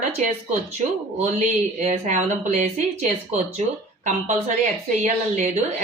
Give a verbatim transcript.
కూడా చేసుకోవచ్చు. ఓన్లీ సేవదంపులు వేసి చేసుకోవచ్చు. కంపల్సరీ ఎగ్స్ వేయాలని లేదు.